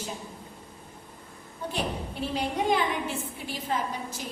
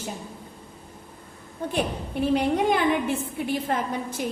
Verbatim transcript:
Okay, ഇനി എങ്ങനെയാണ് disk defragment ചെയ്യുന്നത്?